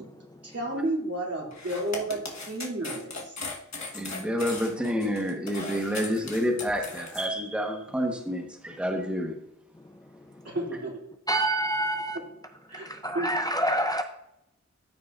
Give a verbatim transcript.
Tell me what a bill of attainder is. A bill of attainder is a legislative act that passes down punishments without a jury.